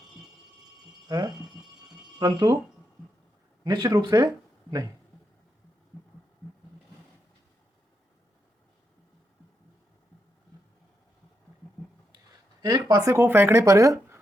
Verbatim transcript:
है, परंतु निश्चित रूप से नहीं। एक पासे को फेंकने पर